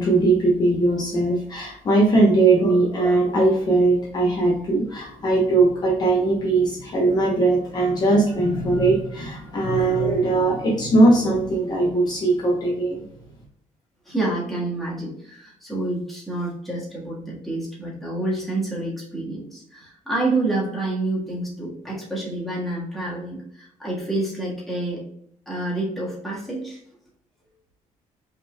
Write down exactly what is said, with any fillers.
truly prepare yourself. My friend dared me, and I felt I had to. I took a tiny piece, held my breath, and just went for it. And uh, it's not something I would seek out again. Yeah, I can imagine. So it's not just about the taste, but the whole sensory experience. I do love trying new things too, especially when I'm traveling. It feels like a, a rite of passage.